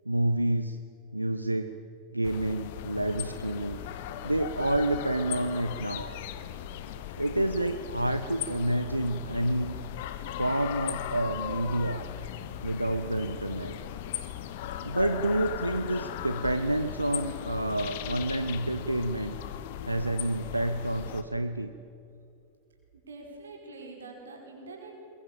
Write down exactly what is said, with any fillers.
Movies, music, gaming, lifestyle, they all connect with time. It is hard to imagine any time completely without the internet. I remember people writing on uh, unfinished pages as an impact on society. Definitely, the, the internet